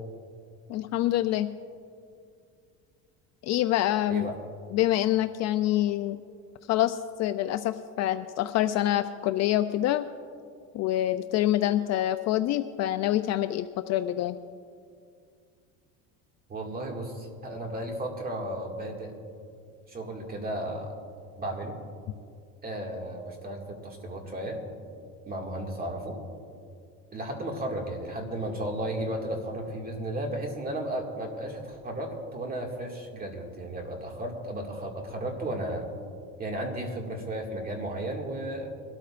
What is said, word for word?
الحمد لله. ايه بقى؟ ايه بقى؟ بما انك يعني خلاص للأسف هتتأخر سنة في الكلية وكده، والترم ده انت فاضي، فناوي تعمل ايه الفترة اللي جاية؟ والله بصي انا بقالي فتره بادئ شغل كده بعمله. أه بشتغل في التشطيبات شويه مع مهندس اعرفه لحد ما اتخرج، يعني لحد ما ان شاء الله يجي الوقت اللي اتخرج فيه باذن الله، بحيث ان انا بقى ما بقاش اتخرجت وانا فريش جراديوت، يعني ابقى اتاخرت ابقى اتخ- أبقى اتخرجت وانا يعني عندي خبره شويه في مجال معين